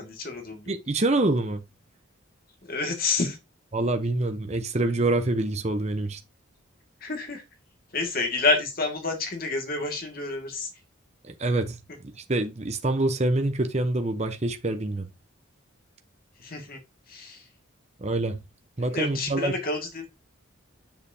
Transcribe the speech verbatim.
İç Anadolu. İ- İç Anadolu mu? Evet. Vallahi bilmiyordum. Ekstra bir coğrafya bilgisi oldu benim için. Neyse iler İstanbul'dan çıkınca gezmeye başlayınca öğrenirsin. E, Evet. İşte İstanbul'u sevmenin kötü yanı da bu. Başka hiçbir yer bilmiyorum. Öyle. Bakalım Evet, inşallah. dişimde de kalıcı değil.